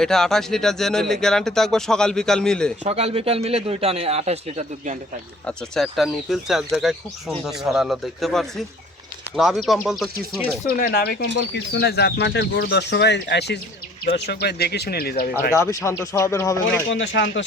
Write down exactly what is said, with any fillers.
এটা আঠাশ litre genuinely guarantee থাকবে সকাল বিকাল মিলে সকাল বিকাল মিলে দুই টানে আঠাশ লিটার দুধ গ্যারান্টি থাকবে। আচ্ছা চারটা নিপিল চার জায়গায় খুব সুন্দর ছড়ানো দেখতে পাচ্ছি। নাভি কম্বল তো কিছু নেই কিছু নেই নাভি কম্বল কিছু নেই জাতমানের গরু দর্শক ভাই আসি দর্শক ভাই দেখে শুনে নিয়ে যাবে। আর গাভী শান্ত স্বভাবের হবে পরিপূর্ণ শান্ত